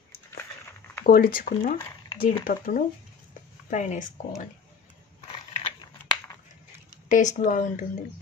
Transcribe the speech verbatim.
గోలించుకున్న జీడిపప్పును పైన వేసుకోవాలి. టేస్ట్ బాగుంటుంది.